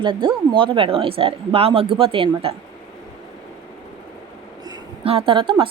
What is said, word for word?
లద్దు మూత పెడదాం ఈసారి బాగా మగ్గిపోతాయి అన్నమాట. ఆ తర్వాత